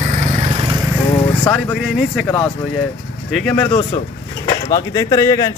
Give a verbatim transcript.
तो सारी बकरियाँ इन्हीं से क्रॉस हुई है। ठीक है मेरे दोस्तों, तो बाकी देखते रहिएगा।